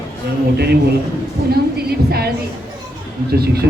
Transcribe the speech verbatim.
मोठ्याने बोला. पूनम दिलीप साळवे. तुमचं शिक्षण